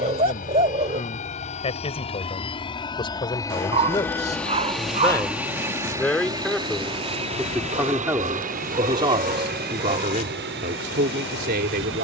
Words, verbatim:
Then um, at Izzy told them, was Cousin Helen's nurse. Then, very carefully, he took Cousin Helen in his arms and brought her in. Folks told me to say they would